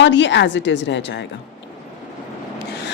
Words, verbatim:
और ये as it is रह जाएगा।